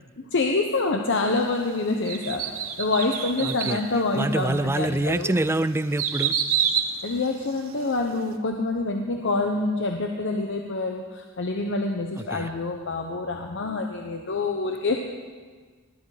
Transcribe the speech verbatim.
చేశా. చాలా మంది మీద చేశా. వాయిస్ అంటే ఓకే. సమంత వాయిస్ అంటే వాళ్ళ వాళ్ళ బాగుంటది అంటారు. రియాక్షన్ ఎలా ఉండింది అప్పుడు? రియాక్షన్ అంటే వాళ్ళు కొంతమంది వెంటనే కాల్ నుంచి అబ్రప్ట్‌గా లీవ్ అయిపోయారు. మళ్ళీ నేను వాళ్ళకి మెసేజ్ ఓకే. అయ్యో బాబు రామా! నేనేదో ఊరికే